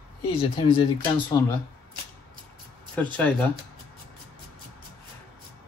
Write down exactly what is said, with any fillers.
İyice temizledikten sonra fırçayla